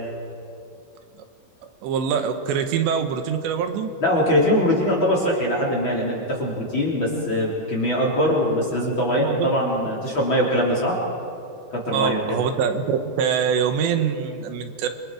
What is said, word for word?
والله كرياتين بقى وبروتين وكده برضه؟ لا، هو كرياتين وبروتين يعتبر صحي الى حد ما، لانك بتاخد بروتين بس بكميه اكبر، بس لازم طبعا طبعا تشرب ميه والكلام ده، صح؟ كتر ميه اه هو وكده. انت انت يومين من